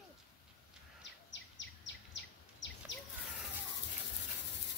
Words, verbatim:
(no speech)